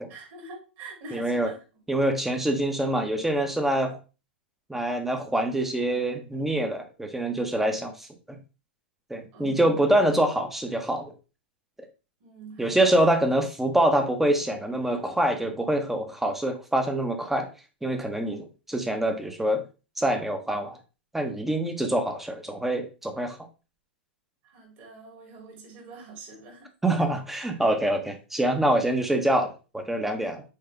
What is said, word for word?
对，因为有因为有前世今生嘛，有些人是来来来还这些孽的，有些人就是来享福的。对，你就不断的做好事就好了。对，嗯，有些时候他可能福报他不会显得那么快，就不会和好事发生那么快，因为可能你之前的比如说债没有还完，但你一定一直做好事儿，总会总会好。好的，我以后会继续做好事的。OK OK，行，那我先去睡觉了，我这两点了。